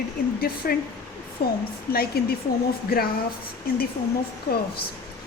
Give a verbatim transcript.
in different forms, like in the form of graphs, in the form of curves.